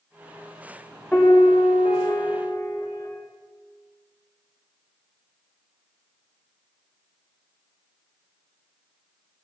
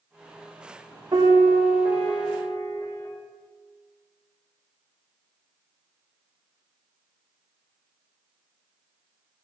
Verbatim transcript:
(no speech)